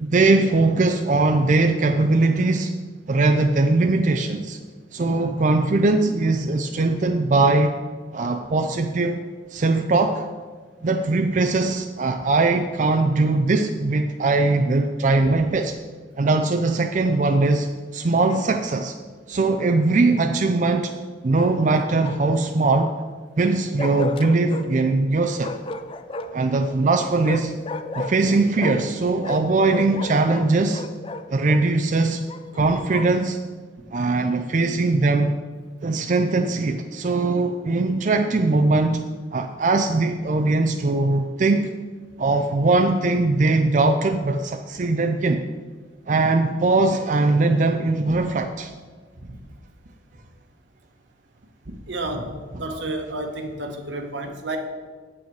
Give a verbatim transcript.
They focus on their capabilities rather than limitations. So, confidence is strengthened by uh, positive self talk that replaces uh, I can't do this with I will try my best. And also, the second one is small success. So, every achievement, no matter how small, builds your belief in yourself. And the last one is facing fears. So avoiding challenges reduces confidence, and facing them strengthens it. So interactive moment, uh, ask the audience to think of one thing they doubted but succeeded in, and pause and let them reflect. Yeah, that's a, I think that's a great point. It's like